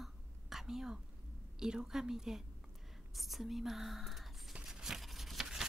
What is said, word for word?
紙を色紙で包みます。